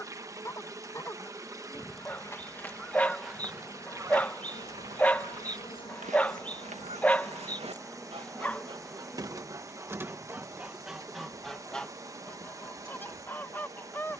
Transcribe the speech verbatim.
(no speech)